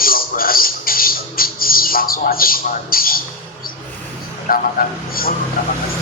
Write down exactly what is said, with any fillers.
langsung ada kembali kecamatan pun kecamatan